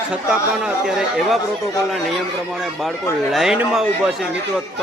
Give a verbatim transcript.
છતાં પણ અત્યારે એવા પ્રોટોકોલના નિયમ પ્રમાણે બાળકો લાઇનમાં ઊભા છે મિત્રો।